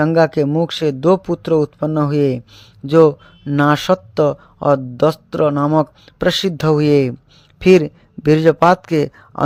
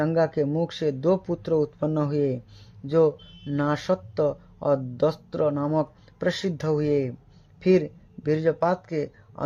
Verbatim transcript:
गंगा के मुख से दो पुत्र उत्पन्न हुए जो नाशत्त और दस्त्र नामक प्रसिद्ध हुए। फिर बीरजपात के